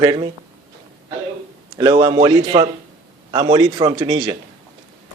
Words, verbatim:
Hear me? Hello. Hello, I'm Walid from I'm Walid from Tunisia.